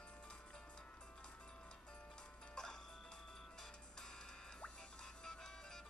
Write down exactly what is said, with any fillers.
(no speech)